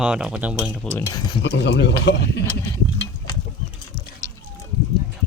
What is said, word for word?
พ่อดอกบ่ต้องเบิ่งตะปูน